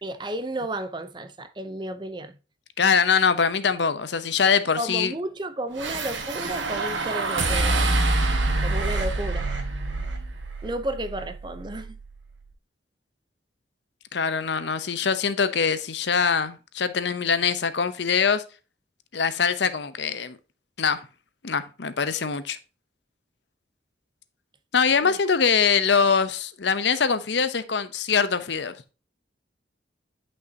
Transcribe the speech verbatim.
eh, ahí no van con salsa, en mi opinión. Claro, no, no, para mí tampoco. O sea, si ya de por como sí... Como mucho, como una locura, como un Como una locura. No porque corresponda. Claro, no, no. Si yo siento que si ya, ya tenés milanesa con fideos, la salsa como que... No, no, me parece mucho. No, y además siento que los la milanesa con fideos es con ciertos fideos.